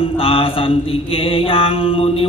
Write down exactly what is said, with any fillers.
ตาสันติเกยังมุนิ